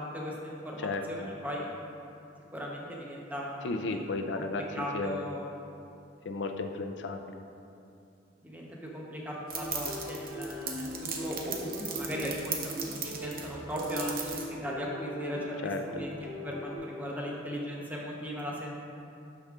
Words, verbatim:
Tante queste informazioni Certo. poi sicuramente diventa Sì, sì, più poi da ragazzi si è complicato si è molto influenzabili. diventa più complicato farlo anche nel nel futuro o comunque magari alcuni proprio non ci sentono proprio alla necessità di acquisire certi Certo. strumenti anche per quanto riguarda l'intelligenza emotiva, la sen